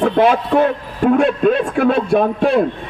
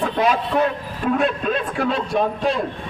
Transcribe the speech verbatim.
बात को पूरे देश के लोग जानते हैं।